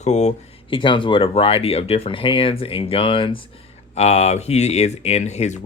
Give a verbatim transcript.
Cool. He comes with a variety of different hands and guns. Uh, he is in his